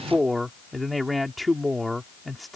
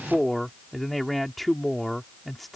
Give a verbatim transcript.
four, and then they ran two more, and